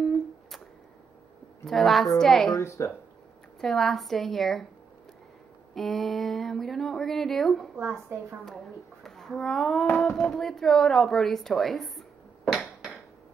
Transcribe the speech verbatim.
It's our last day. It's our last day here. And we don't know what we're going to do. Last day from a week from now. Probably throw out all Brody's toys.